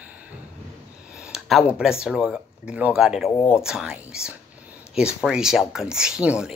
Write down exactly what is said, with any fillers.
I will bless the Lord, the Lord God at all times. His praise shall continually